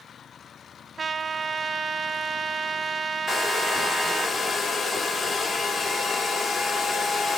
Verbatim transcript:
(no speech)